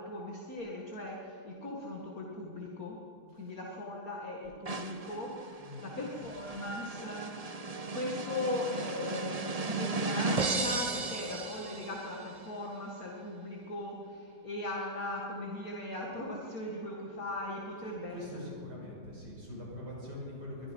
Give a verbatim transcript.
tuo mestiere, cioè il confronto col pubblico, quindi la folla è il pubblico, la performance, questo eh, la folla è legata alla performance, al pubblico e alla, come dire, all'approvazione di quello che fai, potrebbe essere. Questo sicuramente sì, sull'approvazione di quello che fai.